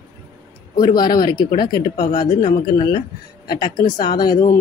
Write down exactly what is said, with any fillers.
ஒரு வாரம் வரைக்கும் கூட கெட்டு போகாது. நமக்கு நல்லா டக்குன்னு சாதம் எதுவும்